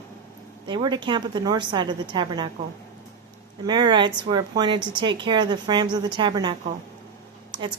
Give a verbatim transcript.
They were to camp at the north side of the tabernacle. The Merarites were appointed to take care of the frames of the tabernacle, its